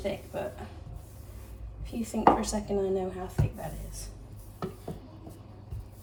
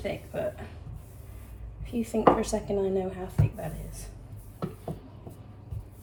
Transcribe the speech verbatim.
thick, but if you think for a second I know how thick that is.